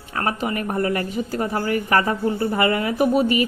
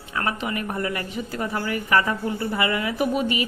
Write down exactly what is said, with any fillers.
আমার তো অনেক ভালো লাগে সত্যি কথা। আমার ওই গাঁদা ফুল টুল ভালো লাগে না, তবুও দিয়ে